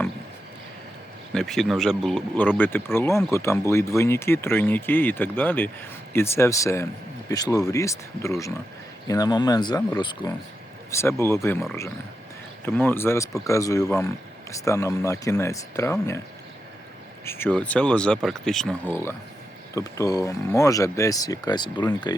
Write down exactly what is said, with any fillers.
необхідно вже було робити проломку, там були і двойники, тройники і так далі. І це все пішло в ріст дружно. І на момент заморозку все було виморожене. Тому зараз показую вам станом на кінець травня, що ця лоза практично гола. Тобто може десь якась брунька